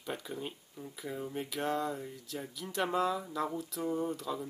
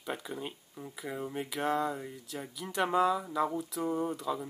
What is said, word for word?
Pas de conneries. Donc euh, Omega, il y a Gintama, Naruto, Dragon